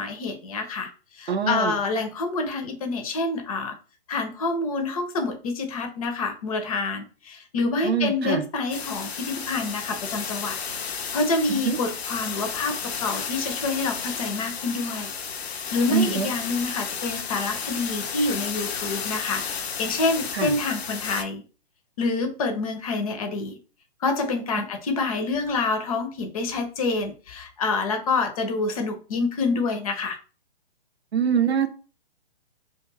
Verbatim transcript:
หมายเหตุเนี้ยค่ะอ๋อเอ่อแหล่งข้อมูลทางอินเทอร์เน็ตเช่นอ่าฐานข้อมูลห้องสมุดดิจิทัลน่ะค่ะมูลฐานหรือว่าอืมให้เป็นเว็ค่ะบไซต์ของพิพิธภัณฑ์น่ะค่ะประจำจังหวัดเขาจะมีอือฮึบทความหรือว่าภาพเก่าๆที่จะช่วยให้เราเข้าใจมากขึ้นด้วยหรือไม่อีอือฮึกอย่างหนึ่งน่ะค่ะจะเป็นสารคดีที่อยู่ในยูทูบนะคะอย่างเช่นเส้นค่ะทางคนไทยหรือเปิดเมืองไทยในอดีตก็จะเป็นการอธิบายเรื่องราวท้องถิ่นได้ชัดเจน เอ่อแล้วก็จะดูสนุกยิ่งขึ้นด้วยนะคะอืมน่า